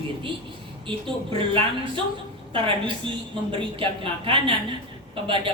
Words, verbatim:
itu berlangsung tradisi memberikan makanan kepada